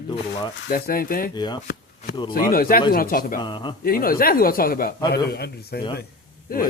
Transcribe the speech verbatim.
Do it a lot. That same thing? Yeah. I do it a so lot. So you know exactly what I'm talking about. Uh-huh. Yeah, you know exactly what I'm talking about. I, I do. do. I do the same yeah. thing. Yeah.